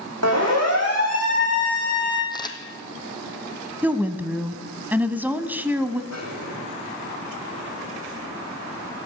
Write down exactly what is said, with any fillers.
He'll win through, and of his own sheer wi-